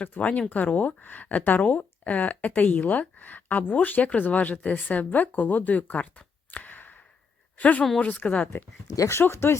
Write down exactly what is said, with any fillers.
трактуванням Таро, Таро Етаїла, або ж як розважити себе колодою карт. Що ж вам можу сказати? Якщо хтось